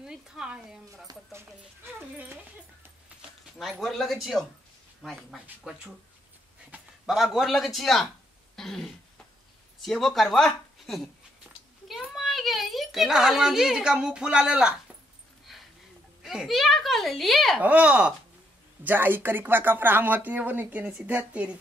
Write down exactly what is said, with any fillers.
मिठा है हमरा कत गेले माय गोर लगे छियो माय माय कछु बाबा गोर लगे छिया सेवो करवा के माय गे ई केला हनुमान जी जी का मुंह फुला लेला बिया कर ले लिए ओ जा ई करिकवा कपड़ा हम हटिए वो नहीं केने सीधे तेरी